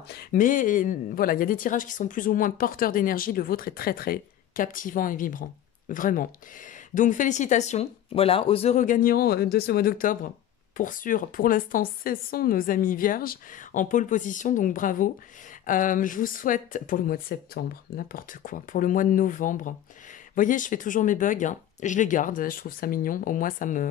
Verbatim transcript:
Mais voilà, il y a des tirages qui sont plus ou moins porteurs d'énergie. Le vôtre est très très captivant et vibrant. Vraiment. Donc félicitations, voilà, aux heureux gagnants de ce mois d'octobre. Pour sûr, pour l'instant, ce sont nos amis vierges en pole position, donc bravo. Euh, je vous souhaite, pour le mois de septembre, n'importe quoi, pour le mois de novembre. Vous voyez, je fais toujours mes bugs, hein. Je les garde, je trouve ça mignon, au moins ça me...